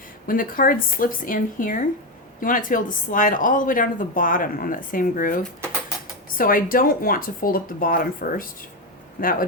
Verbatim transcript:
When the card slips in here, you want it to be able to slide all the way down to the bottom on that same groove. So I don't want to fold up the bottom first. That would